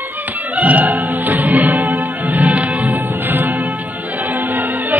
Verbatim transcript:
(no speech)